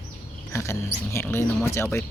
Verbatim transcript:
หากันแห้งๆเลยน้องมอสจะเอาไป